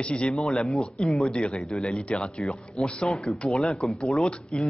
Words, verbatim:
Précisément l'amour immodéré de la littérature. On sent que pour l'un comme pour l'autre, il